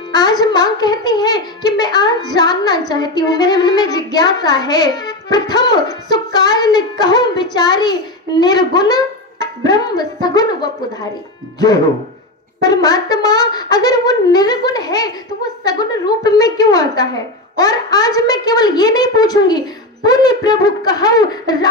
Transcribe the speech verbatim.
आज माँ कहती है कि मैं आज जानना चाहती हूँ, मेरे मन में जिज्ञासा है। प्रथम सुकाल ने कहूँ बिचारी, निर्गुण ब्रह्म सगुण वपुधारी। जय हो। परमात्मा अगर वो निर्गुण है तो वो सगुण रूप में क्यों आता है? और आज मैं केवल ये नहीं पूछूंगी, पुण्य प्रभु कहूँ